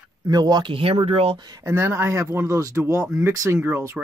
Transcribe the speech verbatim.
Milwaukee hammer drill. And then I have one of those DeWalt mixing drills where